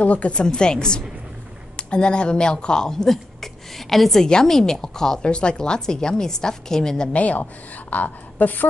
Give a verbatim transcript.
look at some things. And then I have a mail call. And it's a yummy mail call. There's like lots of yummy stuff came in the mail. Uh, but first,